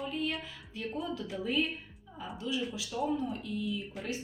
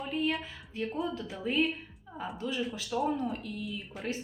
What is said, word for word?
олія, в яку додали дуже коштовну і корисну